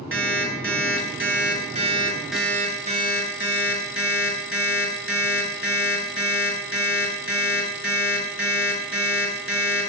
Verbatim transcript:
(no speech)